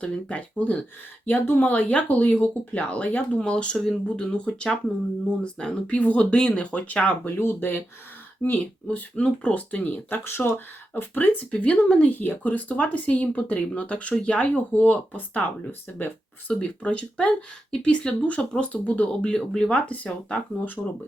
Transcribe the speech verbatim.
він п'ять хвилин. Я думала, я коли його купляла, я думала, що він буде, ну, хоча б, ну, ну не знаю, ну, півгодини хоча б, люди. Ні, ну, просто ні. Так що, в принципі, він у мене є, користуватися їм потрібно, так що я його поставлю в себе, в собі в Project Pen, і після душа просто буду обліватися отак, ну, а що робити.